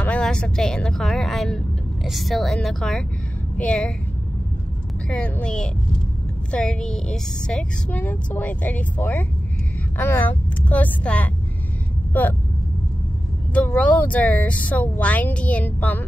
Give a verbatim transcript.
My last update in the car. I'm still in the car. We are currently thirty-six minutes away, thirty-four. I don't know, close to that. But the roads are so windy and bumpy.